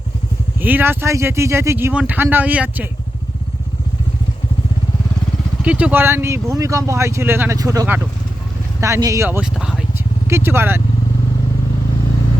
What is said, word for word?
এই রাস্তায় যেতে যেতে জীবন ঠান্ডা হয়ে যাচ্ছে। কিচ্ছু করার নেই, ভূমিকম্প হয়েছিল এখানে ছোটোখাটো, তা নিয়ে এই অবস্থা হয়েছে, কিচ্ছু করার নেই।